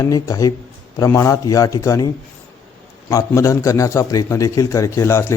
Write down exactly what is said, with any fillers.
त्यांनी काही प्रमाणात या ठिकाणी आत्मदहन करण्याचा प्रयत्न देखील केला असले